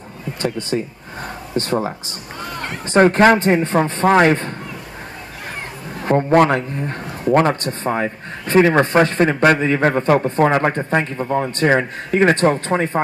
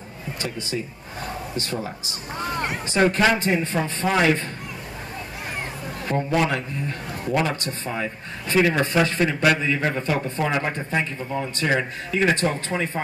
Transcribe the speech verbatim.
Take a seat. Just relax. So counting from five, from one, one up to five. Feeling refreshed, feeling better than you've ever felt before, and I'd like to thank you for volunteering. You're going to talk twenty-five